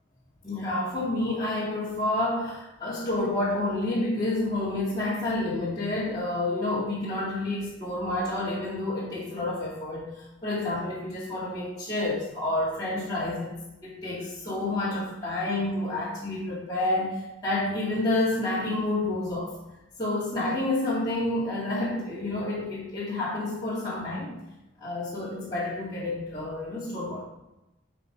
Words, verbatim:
Yeah, for me, I prefer uh, store bought only because homemade snacks are limited. Uh, you know, we cannot really explore much, or even though it takes a lot of effort. For example, if you just want to make chips or French fries, it's it takes so much of time to actually prepare that even the snacking mood goes off. So snacking is something uh, that you know it, it it happens for some time. Uh, so it's better to get it uh, you know store bought.